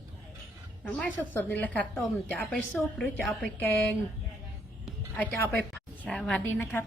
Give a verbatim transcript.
หน่อไม้สดๆนี่แหละค่ะต้มจะเอาไปซุปหรือจะเอาไปแกงอาจจะเอาไปสวัสดีนะคะ